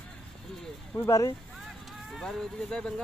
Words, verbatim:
ওই বাড়ি ওই বাড়ি ওইদিকে যাইবেন।